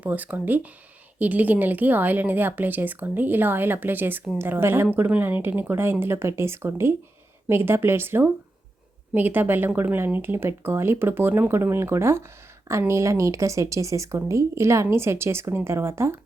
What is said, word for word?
పోసుకోండి. ఇడ్లీ గిన్నెలకి ఆయిల్ అనేది అప్లై చేసుకోండి. ఇలా ఆయిల్ అప్లై చేసుకున్న తర్వాత బెల్లం కుడుములు అన్నిటిని కూడా ఇందులో పెట్టేసుకోండి. మిగతా ప్లేట్స్లో మిగతా బెల్లం కుడుములు అన్నింటిని పెట్టుకోవాలి. ఇప్పుడు పూర్ణం కుడుములను కూడా అన్నీ ఇలా నీట్గా సెట్ చేసేసుకోండి. ఇలా అన్నీ సెట్ చేసుకున్న తర్వాత